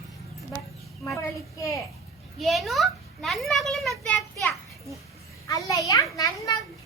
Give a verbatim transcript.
ಮಾಡಲಿಕ್ಕೆ ಏನು ನನ್ನ ಮಗಳು ಮದುವೆ ಆಗ್ತೀಯಾ? ಅಲ್ಲಯ್ಯ, ನನ್ನ ಮಗ